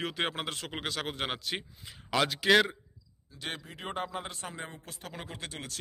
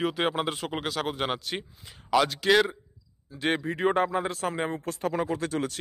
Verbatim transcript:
ভিডিওতে আপনাদের সকলকে স্বাগত জানাচ্ছি। আজকের যে ভিডিওটা আপনাদের সামনে আমি উপস্থাপনা করতে চলেছি